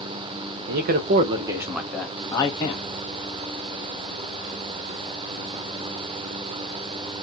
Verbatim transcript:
He could afford litigation like that. I can't.